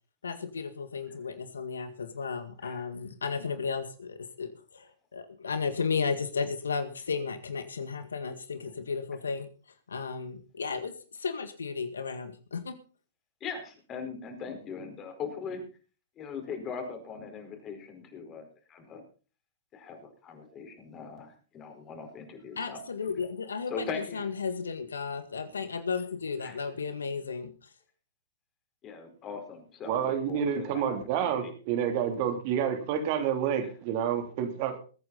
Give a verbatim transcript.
That's a beautiful thing to witness on the app as well. Um, I don't know if anybody else, I know for me, I just I just love seeing that connection happen. I just think it's a beautiful thing. Um, yeah, it was so much beauty around. Yes, and, and thank you. And uh, hopefully, you know, take Garth up on that invitation to, uh, to have a to have a conversation, uh, you know, one-off interview. Absolutely. I hope so I don't sound hesitant, Garth. I think I'd love to do that. That would be amazing. Yeah, awesome. So, well, you need to come on down. You know, you gotta go. You gotta click on the link. You know, it's up.